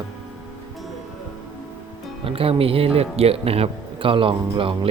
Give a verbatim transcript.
ค่อนข้างมีให้เลือกเยอะนะครับก็ลองลอง